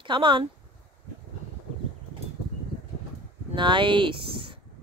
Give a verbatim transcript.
Come on. Nice.